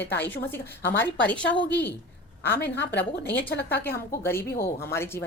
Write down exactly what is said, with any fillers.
यीशु मसीह हमारी परीक्षा होगी। आमीन। हाँ प्रभु को नहीं अच्छा लगता कि हमको गरीबी हो हमारे जीवन